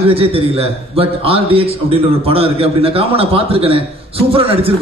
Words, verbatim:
தெரியல. But RTX அப்படின்ற ஒரு படம் இருக்கு அப்படின்னா காம நான் பார்த்திருக்கேன். சூப்பரா நடிச்சிருக்கேன்.